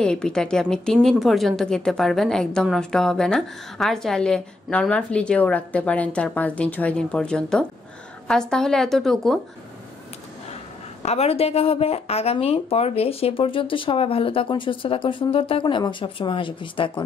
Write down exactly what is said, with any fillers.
এই পিঠাটি আপনি তিন দিন পর্যন্ত খেতে পারবেন, একদম নষ্ট হবে না। আর চাইলে নর্মাল ফ্রিজেও রাখতে পারেন চার পাঁচ দিন ছয় দিন পর্যন্ত। আজ তাহলে এতটুকু, আবারও দেখা হবে আগামী পর্বে। সে পর্যন্ত সবাই ভালো থাকুন, সুস্থ থাকুন, সুন্দর থাকুন এবং সবসময় হাসি খুশি থাকুন।